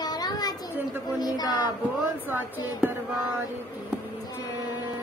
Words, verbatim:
चिंतपूर्णी का बोल साचे दरबार की जय।